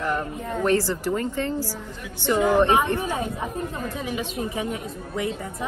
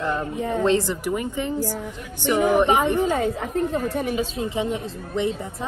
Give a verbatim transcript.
um, yeah. ways of doing things. Yeah. So, so you know, but if, I realize I think the hotel industry in Kenya is way better.